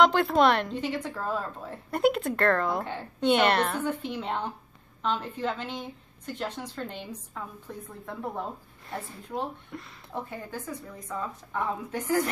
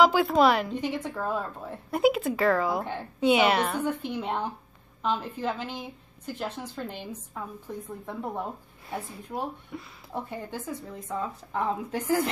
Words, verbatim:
Up with one. Do you think it's a girl or a boy? I think it's a girl. Okay. Yeah. So this is a female. Um, if you have any suggestions for names, um, please leave them below, as usual. Okay, this is really soft. Um, this is